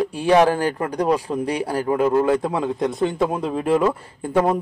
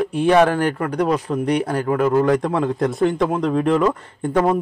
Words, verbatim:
ER అనేటువంటిది వస్తుంది అనేటువంటి రూల్ అయితే మనకు తెలుసు. ఇంతకుముందు వీడియోలో ఇంతకుముందు